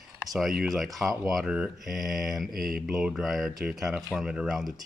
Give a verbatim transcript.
So I use like hot water and a blow dryer to kind of form it around the